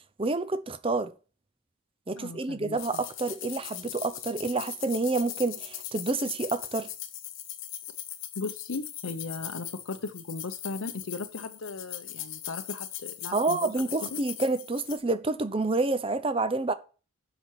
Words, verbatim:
وهي ممكن تختار، يعني تشوف آه، إيه اللي جذبها فهمتِك. أكتر، إيه اللي حبِّته أكتر، إيه اللي حاسة إن هي ممكن تتبسط فيه أكتر. بُصّي، هي أنا فكّرت في الجمباز فعلًا، أنتِ جرّبتِ حد يعني تعرفي حد لعب آه، جمباز بنت قبل كده؟ أختي كانت وصلت لبطولة الجمهورية ساعتها، بعدين بقى